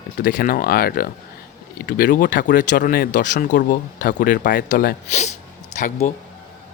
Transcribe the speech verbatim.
একটু দেখে নাও। আর একটু বেরোবো, ঠাকুরের চরণে দর্শন করব, ঠাকুরের পায়ের তলায় থাকবো।